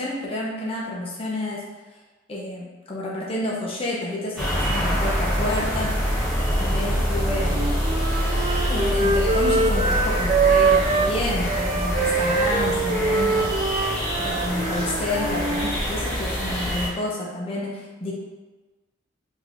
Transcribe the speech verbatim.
pero eran más que nada promociones eh, como repartiendo folletos, ¿viste? Puerta a puerta. También estuve, eh, entre comillas, fue un trabajo como que bien, como restaurantes, como call center, eso fue un montón de cosas. También